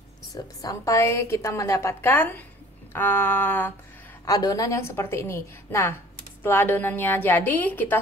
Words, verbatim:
sampai kita mendapatkan uh, adonan yang seperti ini. Nah, setelah adonannya jadi, kita